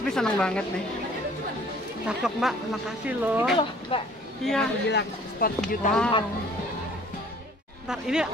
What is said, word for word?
Tapi seneng banget nih. Cakep Mbak, makasih loh. Itu loh Mbak. Iya. Bilang spot kejutan. Wow. Ntar ini